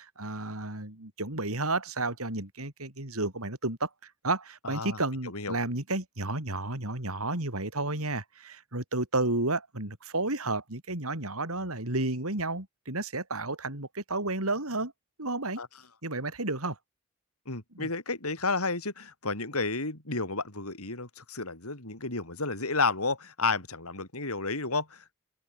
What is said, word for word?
ờ, chuẩn bị hết sao cho nhìn cái cái cái giường của bạn nó tươm tất. Đó, bạn chỉ À, cần mình hiểu, mình hiểu. làm những cái nhỏ nhỏ, nhỏ nhỏ như vậy thôi nha, rồi từ từ á, mình phối hợp những cái nhỏ nhỏ đó lại liền với nhau thì nó sẽ tạo thành một cái thói quen lớn hơn, đúng hông bạn? À. Như vậy bạn thấy được hông? Ừm, mình Ừm. thấy cách đấy khá là hay đấy chứ. Và những cái điều mà bạn vừa gợi ý nó thực sự là rất những cái điều mà rất là dễ làm, đúng không? Ai mà chẳng làm được những cái điều đấy, đúng không?